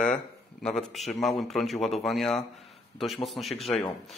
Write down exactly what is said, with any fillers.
nawet przy małym prądzie ładowania dość mocno się grzeją.